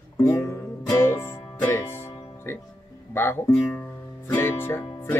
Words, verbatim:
uno, dos, tres, ¿sí? Bajo, flecha, flecha.